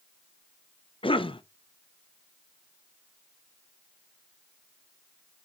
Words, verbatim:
(no speech)